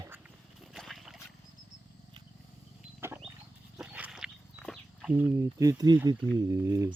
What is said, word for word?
Di di di di di.